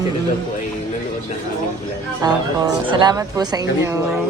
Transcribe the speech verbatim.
Sila daw po ay nanood ng aming vlog. Ako, salamat po sa inyo.